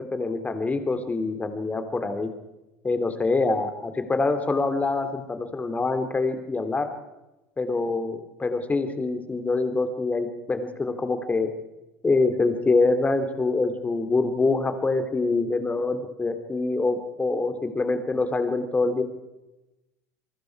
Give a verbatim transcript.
tener mis amigos y salía por ahí, eh, no sé, a- así fuera solo hablar, sentarnos en una banca y, y hablar, pero, pero sí, sí, sí, yo digo, sí, hay veces que uno como que eh, se encierra en su, en su burbuja, pues, y dice, no, yo estoy aquí, o, o simplemente no salgo en todo el día.